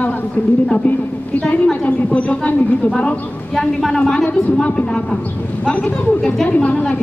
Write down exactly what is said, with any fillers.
sendiri, tapi kita ini macam di pojokan begitu, baru yang di mana-mana itu semua pendatang. Baru kita mau kerja di mana lagi?